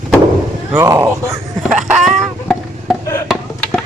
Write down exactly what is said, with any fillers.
Oh.